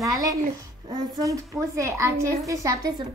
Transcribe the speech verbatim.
sunt puse aceste șapte